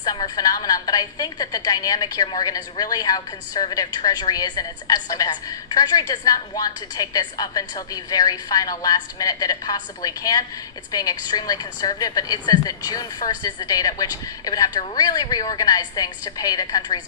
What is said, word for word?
summer phenomenon, but I think that the dynamic here, Morgan, is really how conservative Treasury is in its estimates. Okay. Treasury does not want to take this up until the very final last minute that it possibly can. It's being extremely conservative, but it says that June first is the date at which it would have to really reorganize things to pay the country's